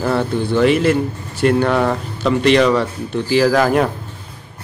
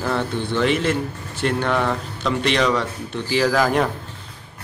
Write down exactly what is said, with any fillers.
à, từ dưới lên trên uh, tâm tia và từ tia ra nhá.